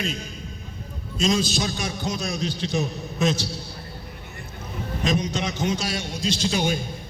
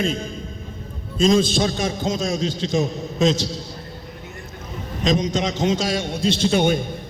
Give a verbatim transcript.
ইউনূস সরকার ক্ষমতায় অধিষ্ঠিত হয়েছে এবং তারা ক্ষমতায় অধিষ্ঠিত হয়ে